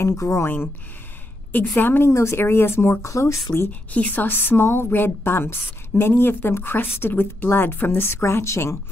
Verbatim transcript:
and groin. Examining those areas more closely, he saw small red bumps, many of them crusted with blood from the scratching.